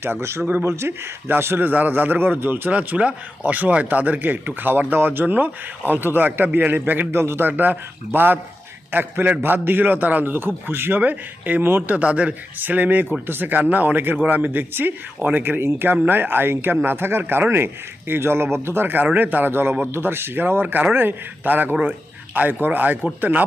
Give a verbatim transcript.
আকর্ষণ করে বলছি যে আসলে যারা যাদের ঘরে জ্বলছে না চুলা অসহায় তাদেরকে একটু খাবার দেওয়ার জন্য অন্তত একটা বিরিয়ানি প্যাকেট দিয়ে অন্তত একটা ভাত এক প্লেট ভাত দিয়ে গেলেও তারা অন্তত খুব খুশি হবে। এই মুহূর্তে তাদের ছেলে মেয়ে করতেছে কান্না, অনেকের ঘরে আমি দেখছি অনেকের ইনকাম নাই, আয় ইনকাম না থাকার কারণে এই জলবদ্ধতার কারণে তারা জলবদ্ধতার শিকার হওয়ার কারণে তারা কোনো আয় আয় করতে না